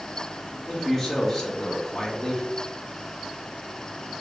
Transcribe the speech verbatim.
If you so sit there quietly,